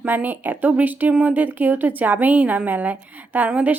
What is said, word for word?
মানে এত বৃষ্টির মধ্যে কেউ তো যাবেই না মেলায়, তার মধ্যে